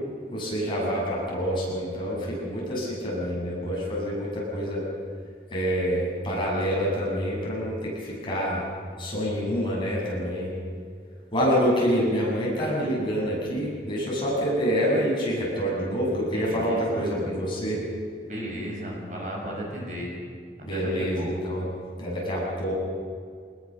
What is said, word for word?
você já vai para a próxima. Então eu fico muito assim também, né? Eu gosto de fazer muita coisa é, paralela também, para não ter que ficar só em uma, né, também. O Alan, meu querido, minha mãe tá me ligando aqui, deixa eu só atender ela e te retorno de novo, que eu queria falar outra coisa com você. Beleza, vai lá, pode atender. Beleza, então, até daqui a pouco.